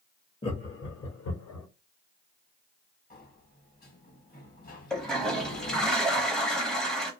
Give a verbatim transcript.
(no speech)